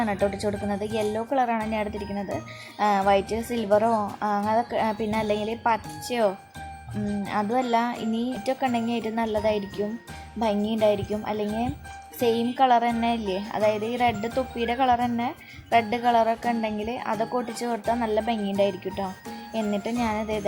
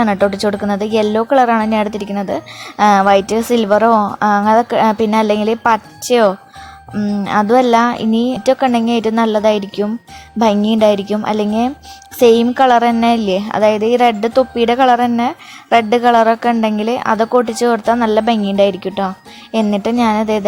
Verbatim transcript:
ആണ് ഒട്ടിച്ചു കൊടുക്കുന്നത്. യെല്ലോ കളറാണ് ഞാൻ എടുത്തിരിക്കുന്നത്. വൈറ്റ് സിൽവറോ അതൊക്കെ പിന്നെ അല്ലെങ്കിൽ പച്ചയോ അതുമല്ല ഇനി ഇറ്റൊക്കെ ഉണ്ടെങ്കിൽ ഏറ്റവും നല്ലതായിരിക്കും, ഭംഗി ഉണ്ടായിരിക്കും. അല്ലെങ്കിൽ സെയിം കളർ തന്നെ ഇല്ലേ, അതായത് ഈ റെഡ് തൊപ്പിയുടെ കളർ തന്നെ റെഡ് കളറൊക്കെ ഉണ്ടെങ്കിൽ അതൊക്കെ ഒട്ടിച്ച് കൊടുത്താൽ നല്ല ഭംഗി ഉണ്ടായിരിക്കും കേട്ടോ. എന്നിട്ട് ഞാനത്